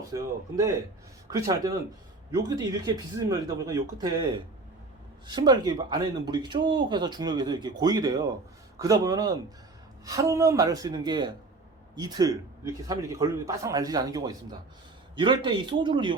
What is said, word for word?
없어요. 근데 그렇지 않을 때는 요 끝에 이렇게 비스듬히 말리다 보니까 요 끝에 신발 이렇게 안에 있는 물이 쭉 해서 중력에서 이렇게 고이게 돼요. 그러다 보면은 하루는 마를 수 있는 게 이틀, 이렇게 삼 일 이렇게 걸리고 바싹 말리지 않은 경우가 있습니다. 이럴 때 이 소주를 이용